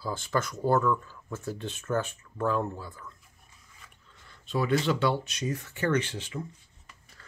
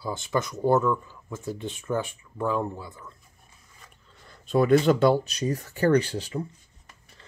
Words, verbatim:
uh, special order with the distressed brown leather. So it is a belt sheath carry system.